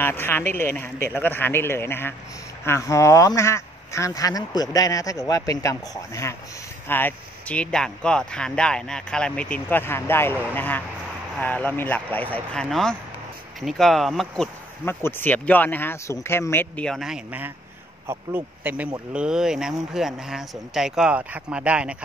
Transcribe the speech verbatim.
ทานได้เลยนะฮะเด็ดแล้วก็ทานได้เลยนะฮะหอมนะฮะทานทานทั้งเปลือกได้นะถ้าเกิดว่าเป็นกำขอนนะฮะจีดด่างก็ทานได้นะคาราเมตินก็ทานได้เลยนะฮะเรามีหลากหลายสายพันธุ์เนาะอันนี้ก็มะกรูดมะกรูดเสียบยอดนะฮะสูงแค่เม็ดเดียวนะเห็นไหมฮะออกลูกเต็มไปหมดเลยนะเพื่อนๆนะฮะสนใจก็ทักมาได้นะครับ